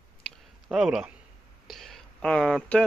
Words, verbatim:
Dobra. A ten